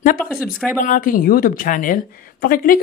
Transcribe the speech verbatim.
na pakisubscribe ang aking YouTube channel, pakiclick